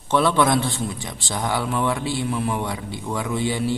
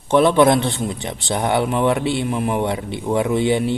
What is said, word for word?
Qala parantos ngucap saha Al-Mawardi Imam Mawardi waruyani